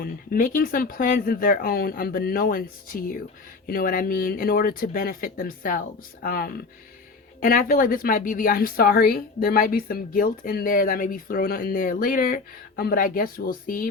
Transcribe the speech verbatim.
making some plans of their own unbeknownst to you, you know what I mean, in order to benefit themselves. Um, and I feel like this might be the I'm sorry. There might be some guilt in there that may be thrown in there later, um, but I guess we'll see.